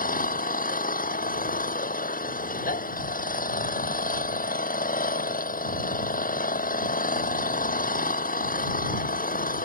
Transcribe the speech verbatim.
(no speech)